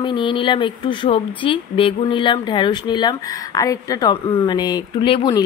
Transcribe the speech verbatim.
আমি নিয়ে নিলাম একটু সবজি, বেগুন নিলাম, ঢেঁড়স নিলাম আর একটা মানে একটু লেবু নিলাম।